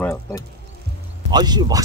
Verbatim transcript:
알았어요. 아저씨 맞